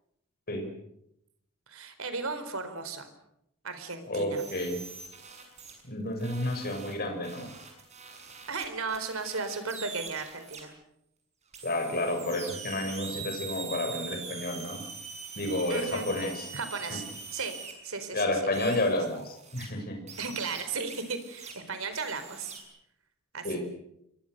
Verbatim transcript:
Sí. Eh, vivo en Formosa, Argentina. Ok. Entonces es una ciudad muy grande, ¿no? Ay, no, es una ciudad súper pequeña, Argentina. Claro, claro, por eso es que no hay ningún sitio así como para aprender español, ¿no? Digo, el japonés. Japonés. Sí, sí, sí, sí, Claro, sí. español ya hablamos. Claro, sí. Español ya hablamos. Así. Sí.